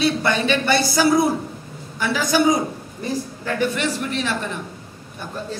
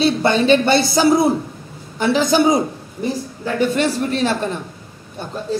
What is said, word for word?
binded bye sum rule, under sum rule means the difference between आपका नाम आपका